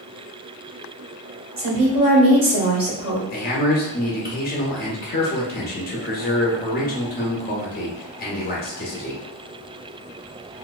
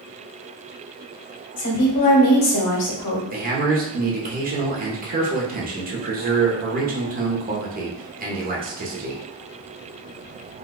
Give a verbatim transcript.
Some people are made so, I suppose. The hammers need occasional and careful attention to preserve original tone quality and elasticity.